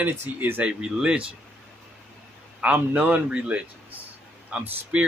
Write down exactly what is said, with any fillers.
Christianity is a religion. I'm non-religious. I'm spiritual.